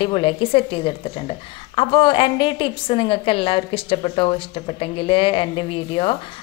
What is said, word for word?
അടിപൊളിയാക്കി set ചെയ്തെടുത്തിട്ടുണ്ട്. അപ്പോൾ എൻ്റെ ഈ ടിപ്സ് നിങ്ങൾക്ക് എല്ലാവർക്കും ഇഷ്ടപ്പെട്ടോ? ഇഷ്ടപ്പെട്ടെങ്കിൽ എൻ്റെ വീഡിയോ